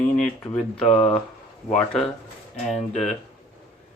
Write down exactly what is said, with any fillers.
clean it with the water and uh,